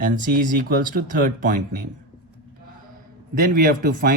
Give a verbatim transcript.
and C is equals to third point name. Then we have to find